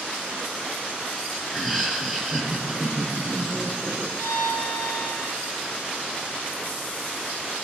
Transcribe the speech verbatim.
(no speech)